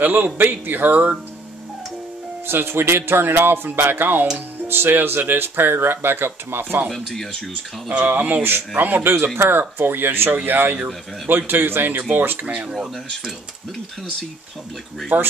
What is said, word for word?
A little beep you heard, since we did turn it off and back on, says that it's paired right back up to my phone. M T S U's College uh, I'm gonna I'm gonna do the pair up for you and show you how your Bluetooth and your voice command work. Middle Tennessee Public Radio. First